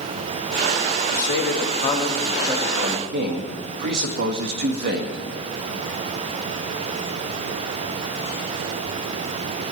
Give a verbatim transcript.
Say that the common descent from the king presupposes two things.